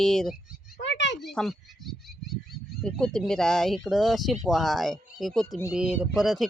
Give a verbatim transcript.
थांब, ही कोथिंबीर आहे, इकडं शिपो आहे, ही कोथिंबीर, परत